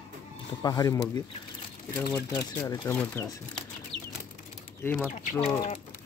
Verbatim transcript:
এটা পাহাড়ি মুরগি, এটার মধ্যে আছে আর এটার মধ্যে আছে। এই মাত্র